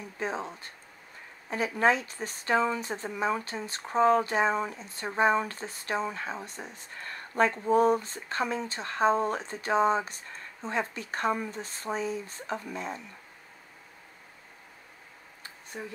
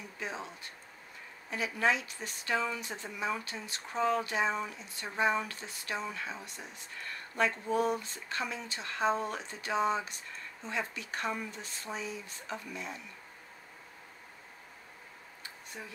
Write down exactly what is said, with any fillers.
and build. And at night the stones of the mountains crawl down and surround the stone houses, like wolves coming to howl at the dogs who have become the slaves of men. So